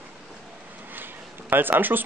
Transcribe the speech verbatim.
Als Anschluss